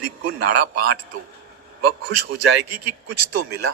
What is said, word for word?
को नाड़ा बांट दो, वह खुश हो जाएगी कि कुछ तो मिला।